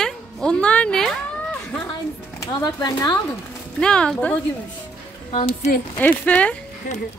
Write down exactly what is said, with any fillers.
Onlar ne? Aa bak ben ne aldım? Ne aldın? Baba gümüş. Hamsi. Efe?